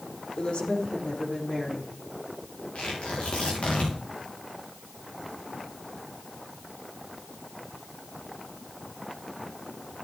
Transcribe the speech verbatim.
Elizabeth had never been married.